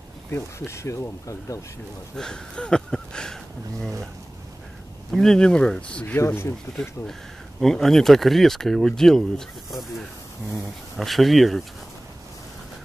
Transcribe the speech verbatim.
Пел шестером, как дал Севат. Мне не нравится. Я вообще, ты что? Они так резко его делают, аж режут.